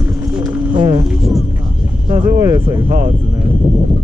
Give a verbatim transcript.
嗯，那是为了水泡，只能